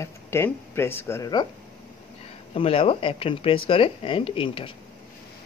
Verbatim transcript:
F ten press गरेर त मैले अब एफ टेन प्रेस गरेँ एन्ड इन्टर।